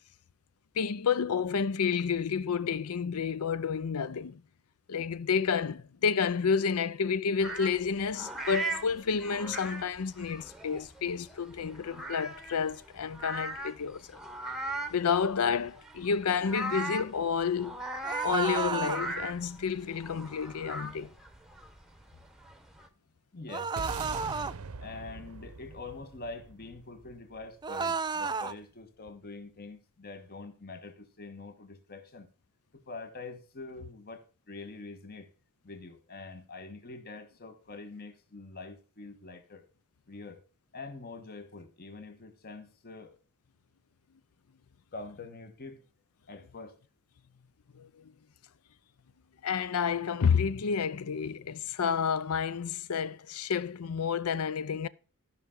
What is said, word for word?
People often feel guilty for taking break or doing nothing. Like they can they confuse inactivity with laziness, but fulfillment sometimes needs space space to think, reflect, rest, and connect with yourself. Without that, you can be busy all all your life and still feel completely empty. Yes, and it almost like being fulfilled requires courage, the courage to stop doing things that don't matter, to say no to distractions, to prioritize uh, what really resonate with you. And ironically, that so courage makes life feel lighter, freer, and more joyful, even if it sounds uh, counterintuitive at first. And I completely agree. It's a mindset shift more than anything.